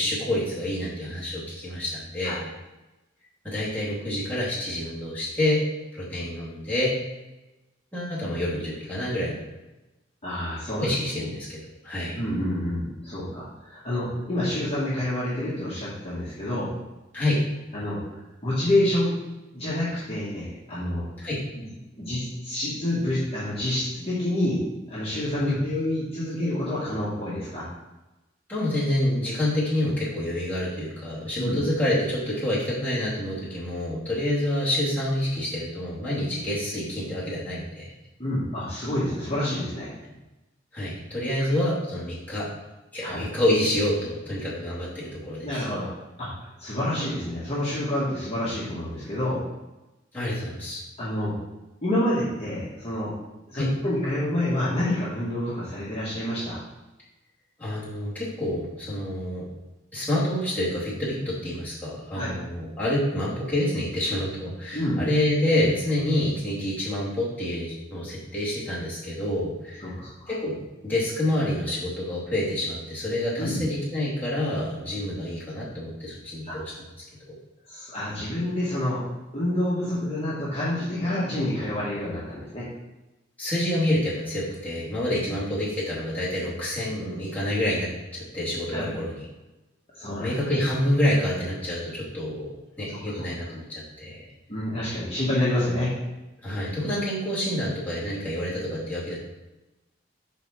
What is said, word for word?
手効率がいいなんていう話を聞きましたんで、はい。まあ、だいたいろくじからしちじ運動して、プロテイン飲んで、まあ、あとはもう夜の準備かなぐらいああ、そうなんですね。を意識してるんですけど、はい。うんうんうん。そうか。あの、今週さんで通われてるっておっしゃってたんですけど、はい。あの、モチベーションじゃなくて、あの、はい。じ実質ぶあの、実質的に、あの、週さんで通い続けることは可能っぽいですか？あ、もう全然時間的にも結構余裕があるというか、仕事うん。疲れでちょっと今日は行きたくないなと思う時も、とりあえずは週さんを意識してると、毎日月水金ってわけではないので、うん。あ、すごいですね。素晴らしいですね。はい。とりあえずはそのみっか、いや、3はい。日を維持しようと、とにかく頑張っているところです。なるほど。あ、素晴らしいですね。その習慣って素晴らしいと思うんですけど、ありがとうございます。あの、今までって、その、そはい。こに通う前は何か運動とかされてらっしゃいました？あの、結構、その、スマートウォッチというか、フィットビットって言いますか、あはい。の、ある万歩計ですね、言ってしまうと。うん。あれで常にいちにちいちまん歩っていうのを設定してたんですけど、そうかそうか。結構デスク周りの仕事が増えてしまって、それがうん。達成できないから、ジムがいいかなと思ってそっちに移あ、動したんですけど。すあ、自分でその、運動不足だなと感じてからジムに通われるようになったんですね。数字が見えるとやっぱ強くて、今までいちまん歩できてたのがだいたいろくせんいかないぐらいになっちゃって、仕事があはい。る頃に。そうなんですね。明確に半分ぐらいかってなっちゃうと、ちょっとね、良くないそうそう。なと思っちゃって。うん、確かに心配になりますよね。はい。特段健康診断とかで何か言われたとかっていうわけ